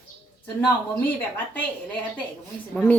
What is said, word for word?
ส่วนน้องบ่มีแบบอาเต้เลยอาเต้ก็บ่มีบ่มี